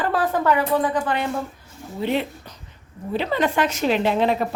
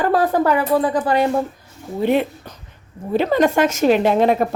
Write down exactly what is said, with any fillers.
ആറ് മാസം പഴക്കമെന്നൊക്കെ പറയുമ്പം ഒരു ഒരു മനസാക്ഷി വേണ്ടേ അങ്ങനെയൊക്കെ